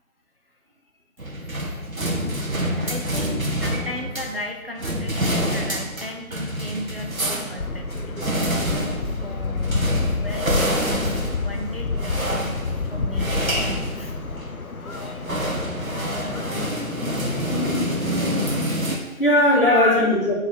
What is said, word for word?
I think sometimes the right conversation at the right time can change your whole perspective. So, well, one did like for me. Yeah, that was a